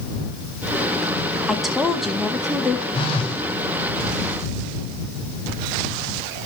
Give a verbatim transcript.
I told you never to loop.